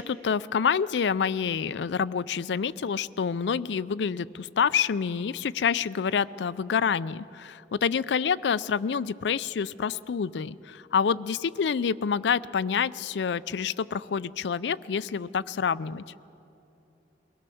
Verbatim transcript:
Тут э, в команде моей э, рабочей заметила, что многие выглядят уставшими и все чаще говорят о выгорании. Вот один коллега сравнил депрессию с простудой. А вот действительно ли помогает понять, э, через что проходит человек, если вот так сравнивать?